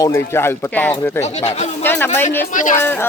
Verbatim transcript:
Ôn này trai bà to thế thế bà. Cho là bên nghe xua